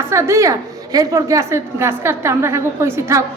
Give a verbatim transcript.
আশা দিয়া এরপর গ্যাসে গাছ কাটতে আমরা কাকু কইছি থাক